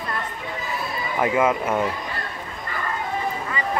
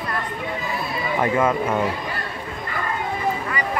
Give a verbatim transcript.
I got a